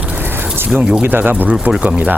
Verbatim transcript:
지금 여기다가 물을 뿌릴 겁니다.